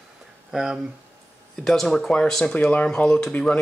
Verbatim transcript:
Um, it doesn't require Simply Alarm Holo to be running